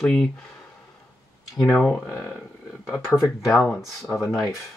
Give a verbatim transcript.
you know, uh, a perfect balance of a knife.